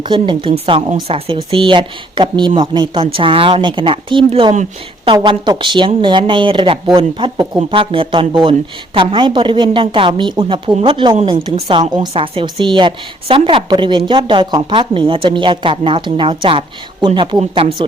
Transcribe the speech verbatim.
ขึ้น หนึ่งถึงสอง องศาเซลเซียสกับมีหมอกในตอนเช้าในขณะที่ลมตะวันตกเฉียงเหนือในระดับบนพัดปกคลุมภาคเหนือตอนบนทำให้บริเวณดังกล่าวมีอุณหภูมิลดลง หนึ่งถึงสอง องศาเซลเซียสสำหรับบริเวณยอดดอยของภาคเหนือจะมีอากาศหนาวถึงหนาวจัดอุณหภูมิต่ำสุด